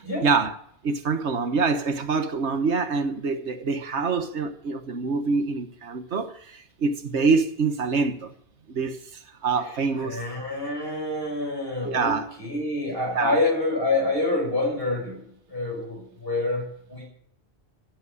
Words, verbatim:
Yeah, it's from Colombia. It's, it's about Colombia, and the, the, the house of the movie in Encanto, it's based in Salento, this uh, famous. Ah, Yeah, okay. I, I yeah, ever I, I ever wondered uh, where we